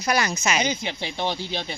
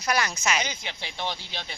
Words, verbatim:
ฝรั่งใส่ไม่ได้เสียบใส่ตอทีเดียวแต่